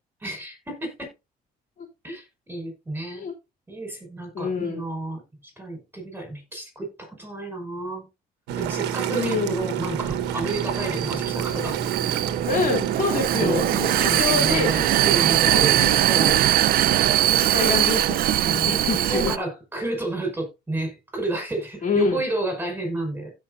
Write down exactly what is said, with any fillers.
いいですね。いいですよ。なんか、いいな、行きたい、行ってみたい。メキシコ行ったことないな。でもせっかく言うほど、なんか、アメリカ大陸まで来た方が。うん、そうですよ。一応ね、そこから来るとなるとね、来るだけで、横移動が大変なんで。